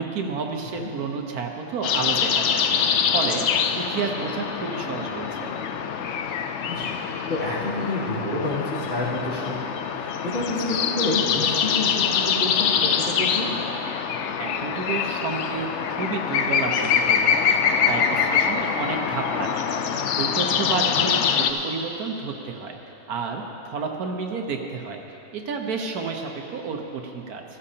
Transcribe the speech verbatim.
কি মহাবিশ্বের পুরনো ছায়াপথেও আলো দেখা যায়। ফলে ইতিহাস বোঝা খুবই সহজ হয়েছে। তো এতগুলো গ্রহ বা হচ্ছে ছায়াপথের সংখ্যা, এটা বিশ্লেষণ করে নিশ্চিত কতটা কঠিন? এত দূরের সঙ্গে খুবই দুর্বল আপনি বলতে হবে। তাই বিশ্লেষণে অনেক ধাপ লাগে। ওই তথ্য বাদ দিয়ে ছোট পরিবর্তন ধরতে হয় আর ফলাফল মিলিয়ে দেখতে হয়। এটা বেশ সময় সাপেক্ষ ও কঠিন কাজ।